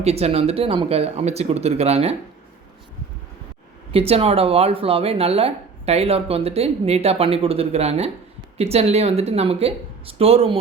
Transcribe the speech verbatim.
Kitchen வந்துட்டு நமக்கு அமைச்சு கொடுத்துருக்குறாங்க. கிச்சனோட வால் ஃபுல்லாகவே நல்ல டைல் ஒர்க் வந்துட்டு நீட்டாக பண்ணி கொடுத்துருக்குறாங்க. கிச்சன்லேயே வந்துட்டு நமக்கு ஸ்டோர் ரூம்